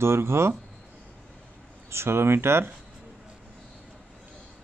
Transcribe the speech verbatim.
দৈর্ঘ্য ষোলো মিটার,